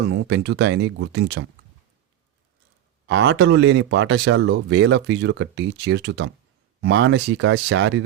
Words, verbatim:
ను పెంచుతాయని గుర్తించాం. ఆటలు లేని పాఠశాలలో వేల ఫీజులు కట్టి చేర్చుతాం. మానసిక శారీరక